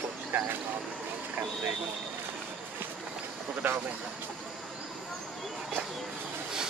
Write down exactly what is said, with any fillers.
Cái nó càng lên. Không có đau mình.